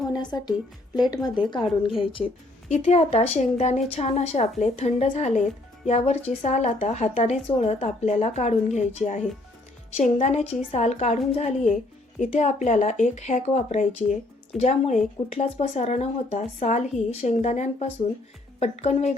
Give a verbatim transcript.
होण्यासाठी प्लेटमध्ये काढून घ्यायचे। इथे आता शेंगदाणे छान असे आपले थंड झालेत। यावरची साल आता हाताने चोळत आपल्याला काढून घ्यायची आहे। शेंगदाण्याची साल काढून झाली आहे। इथे आपल्याला एक हॅक वापरायची आहे, ज्यामुळे कुठलाच पसारा न होता साल ही शेंगदाण्यांपासून पटकन वेगळी